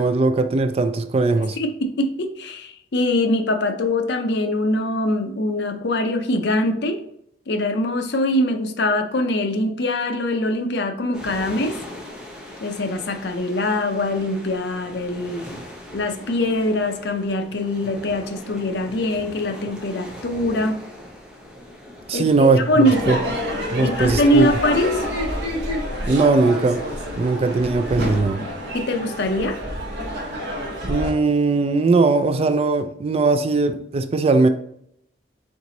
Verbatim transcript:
Más loca tener tantos conejos. Sí. Y mi papá tuvo también uno, un acuario gigante, era hermoso y me gustaba con él limpiarlo, él lo limpiaba como cada mes, pues era sacar el agua, limpiar el- las piedras, cambiar que el pH estuviera bien, que la temperatura. Sí, E- no, es- Era los, bonito. pe- los ¿Has peces, tenido sí. acuarios? No, nunca, nunca he tenido peces, no. ¿Y te gustaría? Mm, no, o sea, no, no así especialmente.